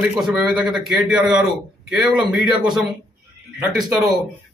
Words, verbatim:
కోసం ఏ విధంగా కేటీఆర్ గారు కేవలం మీడియా కోసం నటిస్తారో